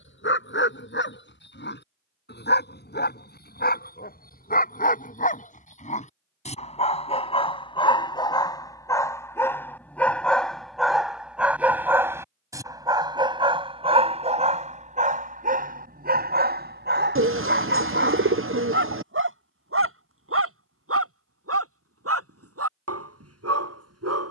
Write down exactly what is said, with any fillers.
(no speech)